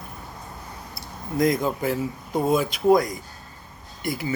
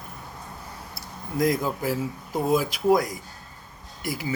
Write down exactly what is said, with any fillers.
นี่ก็เป็นตัวช่วยอีก